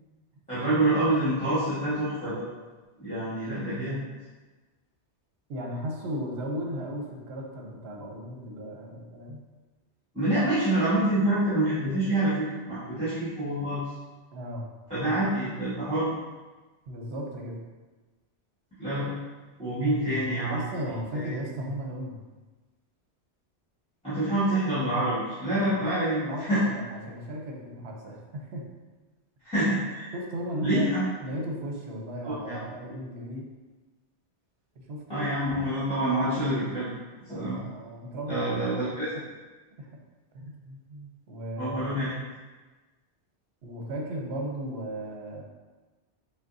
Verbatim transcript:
الرجل الابيض المتوسط ده تحفة ده، يعني لا ده جامد. يعني حاسه زودها قوي في الكاركتر بتاع القرموطي ده، فاهم؟ لا ماشي، انا القرموطي الكاركتر اللي ما حبيتهاش فيه على فكرة، ما حبيتهاش فيه خالص. اه، فده عادي، ده, ده حر. بالظبط كده. لا لا. ومين تاني يا عم؟ اصلا مين العفاكر يا تاني؟ اسطى هم هم. انت بتحاول تحرم العربي، لا لا تعالى هنا. اه، عشان فاكر المحادثة. شفت هما لون ليه يا ده، عم؟ لقيته في وشي والله على اه اي ام دي بي. شفته. يا عم، هم دول طبعا ما حدش يقدر يتكلم. سلام. اه، متربي ده ده عليهم. ده الكلاسيك. هم و... دول هنا. وفاكر برضو آه،